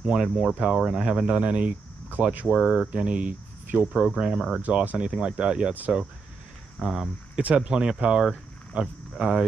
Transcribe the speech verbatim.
wanted more power, and I haven't done any clutch work, any fuel program or exhaust, anything like that yet. So um, it's had plenty of power. I've, I